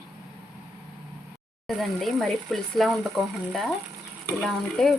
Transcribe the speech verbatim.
కదండి, మరి పులుసులా ఉండకోకుండా ఇలా ఉంటే